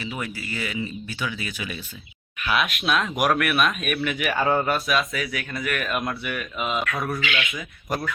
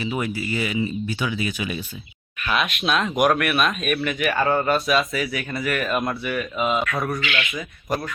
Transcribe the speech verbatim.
কিন্তু ওই দিকে ভিতরের দিকে চলে গেছে। হাঁস না, গরমে না, এমনি যে আরো আছে যে এখানে যে আমার যে খরগোশগুলো আছে, খরগোশ